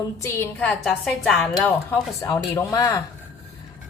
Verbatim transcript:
ขนมจีนค่ะจัดใส่จานแล้วเฮาก็สิเอานี่ลงมา